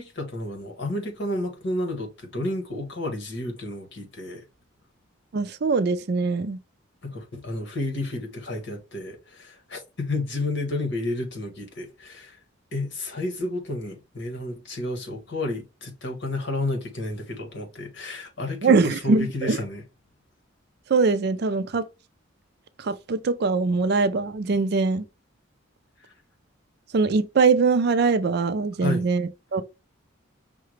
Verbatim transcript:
きだったのが、あの、アメリカのマクドナルドってドリンクおかわり自由っていうのを聞いて、あ、そうですね。なんか、あの、フリーリフィルって書いてあって、自分でドリンク入れるっていうのを聞いて、え、サイズごとに値段違うし、おかわり絶対お金払わないといけないんだけどと思って、あれ結構衝撃でしたね。そうですね。多分カップ、カップとかをもらえば全然、その一杯分払えばはい。全然